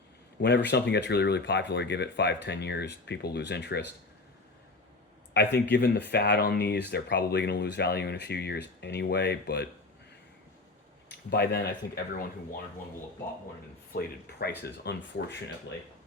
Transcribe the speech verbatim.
Whenever something gets really, really popular, give it five, ten years, people lose interest. I think given the fad on these, they're probably going to lose value in a few years anyway, but by then I think everyone who wanted one will have bought one at inflated prices, unfortunately.